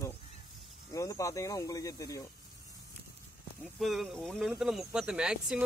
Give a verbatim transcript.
இங்க வந்து பாத்தீங்கன்னா உங்களுக்கே தெரியும் முப்பது ஒன்னு முப்பது மேக்ஸிமம்